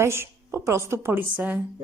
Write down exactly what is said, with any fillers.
Weź po prostu polisę